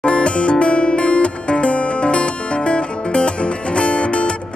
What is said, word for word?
(no speech)